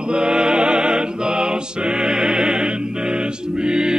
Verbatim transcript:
that thou sendest me.